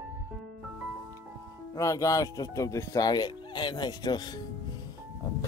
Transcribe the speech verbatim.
Right guys, just dug this target and it's just